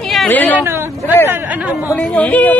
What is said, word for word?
Yan, ano, ano mo?